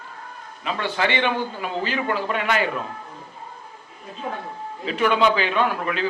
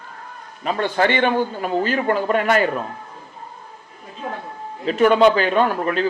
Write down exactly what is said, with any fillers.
நம்மளோட சரீரம் நம்ம உயிர் போனதுக்கப்புறம் என்ன ஆயிடுறோம்? வெற்றுடமா போயிடுறோம். நம்ம கொண்டு